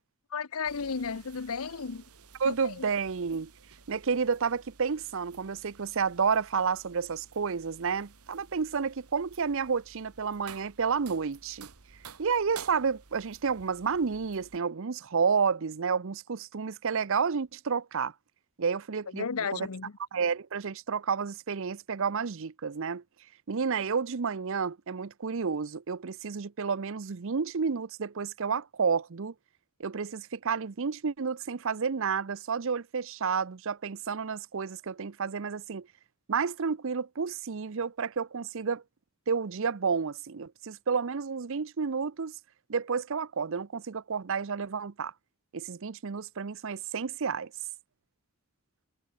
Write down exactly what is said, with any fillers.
Oi, Karina, tudo bem? Tô Tudo bem. bem. Minha querida, eu estava aqui pensando, como eu sei que você adora falar sobre essas coisas, né? Tava pensando aqui como que é a minha rotina pela manhã e pela noite. E aí, sabe, a gente tem algumas manias, tem alguns hobbies, né? Alguns costumes que é legal a gente trocar. E aí eu falei, eu É queria verdade, conversar amiga. com a Ellie para a gente trocar umas experiências, pegar umas dicas, né? Menina, eu de manhã é muito curioso. Eu preciso de pelo menos vinte minutos depois que eu acordo. Eu preciso ficar ali vinte minutos sem fazer nada, só de olho fechado, já pensando nas coisas que eu tenho que fazer, mas assim, mais tranquilo possível para que eu consiga ter o dia bom, assim. Eu preciso pelo menos uns vinte minutos depois que eu acordo. Eu não consigo acordar e já levantar. Esses vinte minutos para mim são essenciais.